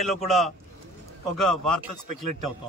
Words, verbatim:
కూడా ఒక వార్త స్పెక్యులేట్ అవుతుంది.